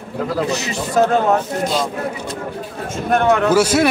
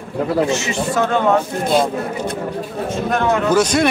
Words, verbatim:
Ne kadar var? Şu sada var. Şunlar var. Burası ne?